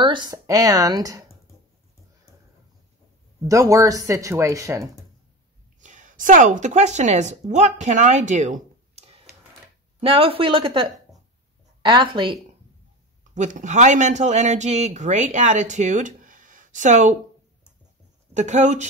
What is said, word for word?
worse and the worst situation. So the question is, what can I do? Now, if we look at the athlete with high mental energy, great attitude, so the coach